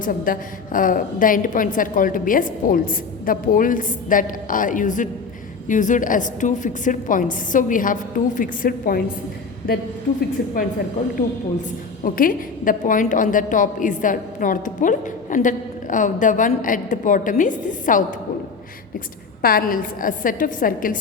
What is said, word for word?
of the uh, the endpoints are called to be as poles. The poles that are used used as two fixed points. So we have two fixed points. The two fixed points are called two poles. Okay, the point on the top is the north pole, and the uh, the one at the bottom is the south pole. Next, parallels. A set of circles